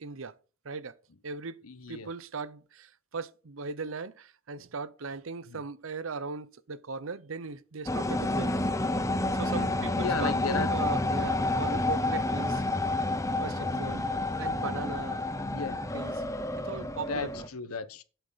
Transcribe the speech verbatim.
India, right? Every Yeah. people start first buy the land and start planting Mm. somewhere around the corner. Then is- they start using the land. So some people Yeah, like there started, are. uh, yeah, for coconut trees first itself, then banana Yeah, trees. It's all popular that's now. true. That's